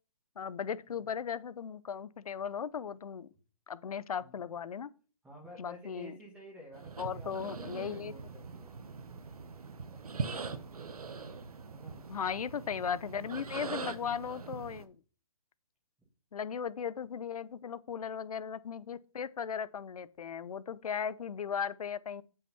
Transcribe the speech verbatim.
Budget के ऊपर है, जैसा तुम कंफर्टेबल हो तो वो तुम अपने हिसाब से लगवा लेना। हाँ वै- वैसे बाकी एसी सही रहेगा ना, और ताकि तो आवाज ना आए यही है। ज्यादा, है ना। हाँ ये तो सही बात है, गर्मी में फिर लगवा लो तो लगी होती है तो फिर ये है कि चलो कूलर वगैरह रखने की स्पेस वगैरह कम लेते हैं, वो तो क्या है कि दीवार पे या कहीं